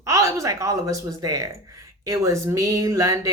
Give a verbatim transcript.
all, it was like all of us was there. It was me, London,